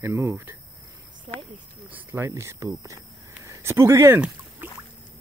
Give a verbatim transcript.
It moved. Slightly spooked. Slightly spooked. Spook again!